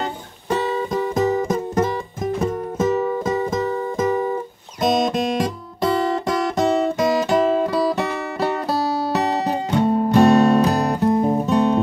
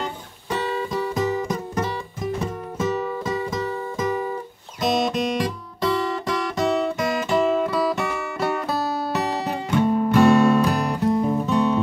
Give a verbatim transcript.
(no speech)